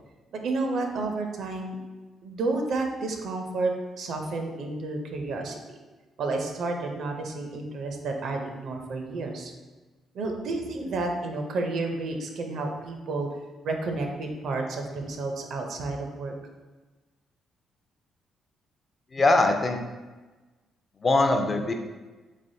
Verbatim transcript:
But you know what? Over time, though that discomfort softened into curiosity, well, I started noticing interests that I'd ignored for years. Well, do you think that, you know, career breaks can help people reconnect with parts of themselves outside of work? Yeah, I think one of the big